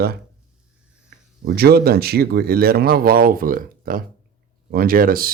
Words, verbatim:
Tá? O diodo antigo, ele era uma válvula, tá? Onde era